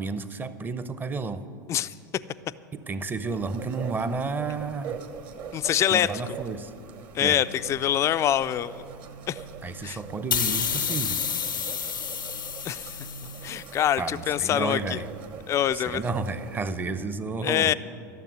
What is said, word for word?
menos que você aprenda a tocar violão. E tem que ser violão que não vá na... Não seja elétrico. Não vá na força. É, é, tem que ser violão normal, meu. Aí você só pode ouvir música assim. Cara, ah, deixa eu pensar um aqui. Eu, você não, velho. Às vezes o... É...